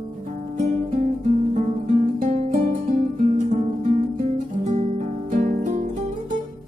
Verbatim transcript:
(no speech)